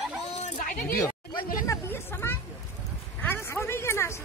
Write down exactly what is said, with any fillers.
समय